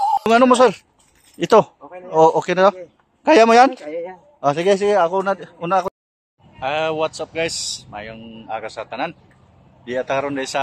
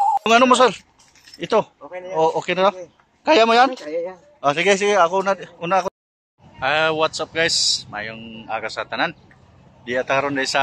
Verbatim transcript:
Yung ano mo, Sol? Ito. Okay na yan. O, okay na. Okay. Kaya mo yan? Kaya yan. O, sige, sige. Ako na. Una ako. Uh, what's up guys? Mayong aga sa tanan. Di ataron sa